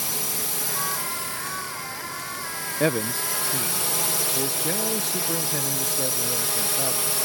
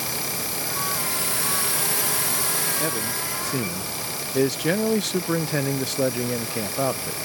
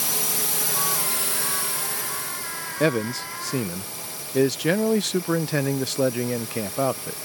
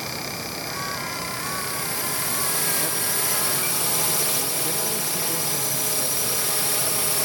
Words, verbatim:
Evans, team, is generally superintending the sledging in a camp outfit.